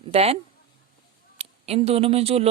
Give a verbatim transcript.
then in दोनों में जो